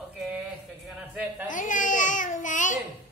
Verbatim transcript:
Ok, kaki kanan set. Tarik.